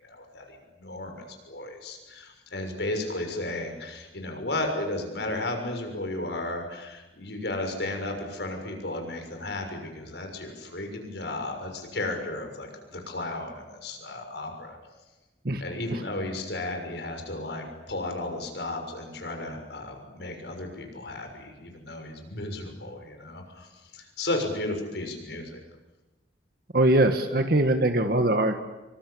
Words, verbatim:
you know, with that enormous voice. And it's basically saying, you know what, it doesn't matter how miserable you are, you gotta stand up in front of people and make them happy because that's your freaking job. That's the character of like the clown in this uh, opera. And even though he's sad, he has to like pull out all the stops and try to uh, make other people happy, even though he's miserable, you know? Such a beautiful piece of music. Oh yes, I can even think of other art